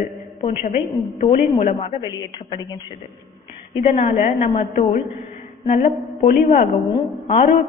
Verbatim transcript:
போன்றவை தோலின் மூலமாக வெளியேற்றப்படுகின்றது. இதனால நம்ம தோல் நல்ல பொலிவாகவும் ஆரோக்கிய